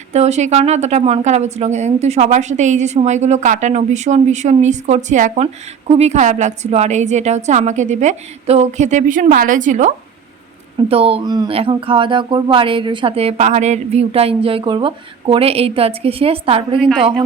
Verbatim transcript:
তো সেই কারণে অতটা মন খারাপ হচ্ছিলো, কিন্তু সবার সাথে এই যে সময়গুলো কাটানো ভীষণ ভীষণ মিস করছি এখন, খুবই খারাপ লাগছিলো। আর এই যে এটা হচ্ছে আমাকে দেবে, তো খেতে ভীষণ ভালোই ছিল। তো এখন খাওয়া দাওয়া করবো আর এর সাথে পাহাড়ের ভিউটা এনজয় করব, করে এই তো আজকে শেষ। তারপরে কিন্তু